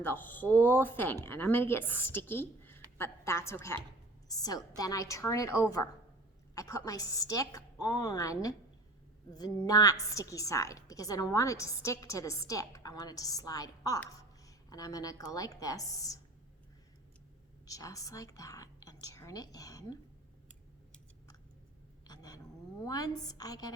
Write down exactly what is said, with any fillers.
the whole thing, and I'm gonna get sticky, but that's okay. So then I turn it over. I put my stick on the not sticky side because I don't want it to stick to the stick. I want it to slide off. And I'm gonna go like this, just like that, and turn it in. And then once I get